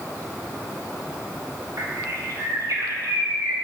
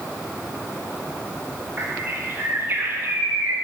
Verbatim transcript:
(no speech)